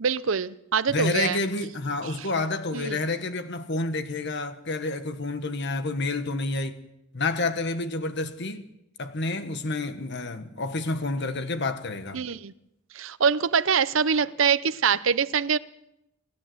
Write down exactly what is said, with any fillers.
बिल्कुल, आदत हो रह रह गया है। के भी, हाँ उसको आदत हो गई, रह रह के भी अपना फोन देखेगा, कह रहे कोई फोन तो नहीं आया, कोई मेल तो नहीं आई, ना चाहते हुए भी जबरदस्ती अपने उसमें ऑफिस में फोन कर करके बात करेगा। हम्म। और उनको पता है, ऐसा भी लगता है कि सैटरडे संडे